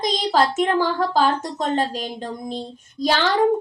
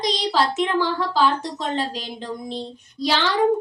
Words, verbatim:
வாழ்க்கையை பத்திரமாக பார்த்து கொள்ள வேண்டும். நீ யாரும்